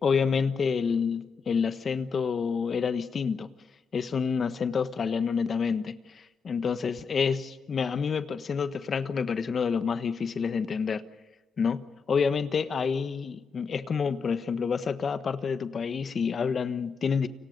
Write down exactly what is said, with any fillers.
Obviamente el, el acento era distinto, es un acento australiano netamente. Entonces, es, me- a mí, me, pa- siéndote franco, me parece uno de los más difíciles de entender, ¿no? Obviamente ahí es como, por ejemplo, vas acá, aparte de tu país, y hablan, tienen